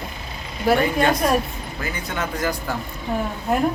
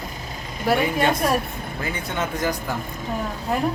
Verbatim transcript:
बरं की असंच बहिणीचं नातं जास्त आहे ना.